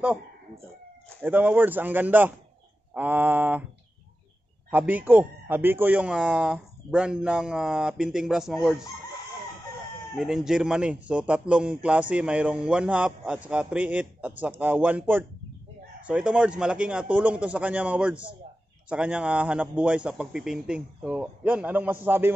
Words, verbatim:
Ito. Ito mga words, ang ganda. Ah, uh, Habiko. Habiko yung uh, brand ng uh, painting brush mga words. Made in Germany. So tatlong klase, mayroong one half at saka three eighths at saka one fourth. So ito mga words, malaking uh, tulong to sa kanya mga words. Sa kanyang uh, hanap buhay sa pagpipainting. So, yun, anong masasabi mo?